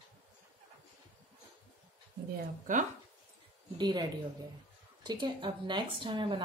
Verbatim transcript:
ये आपका D ready हो गया है। ठीक है, अब नेक्स्ट हमें बना